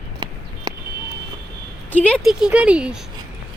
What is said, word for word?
কি রে তুই কি করিস?